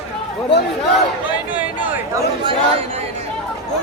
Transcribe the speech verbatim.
Barisan.